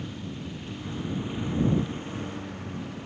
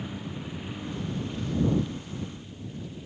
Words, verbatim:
(no speech)